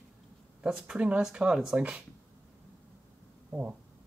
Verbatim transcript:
That's a pretty nice card. It's like, oh,